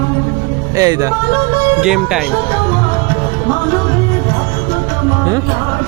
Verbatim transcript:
এই the game time.